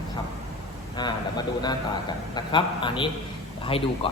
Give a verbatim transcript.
ครับอ่าเดี๋ยวมาดูหน้าตากันนะครับอันนี้ให้ดูก่อน